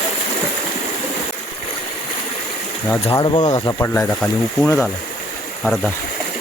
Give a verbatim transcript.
हा झाड बघा कसला पडला आहे खाली, उकळूनच आला अर्धा.